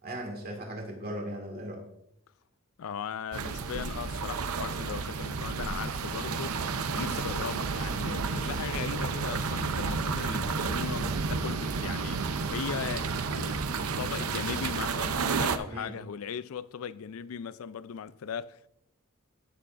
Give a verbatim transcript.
يعني شايفها حاجة تتجرب يعني، ولا ايه رأيك؟ اه انا نسبيا اه الصراحه الحوار ده واخد من الحوار ده انا عارفه برضه ونفسي اجربه يعني. في حاجه غريبه كده اصلا في الطحينه اصلا تاكل يعني. هي الطبق الجانبي مع الرز او حاجه، والعيش هو الطبق الجانبي مثلا برضو مع الفراخ.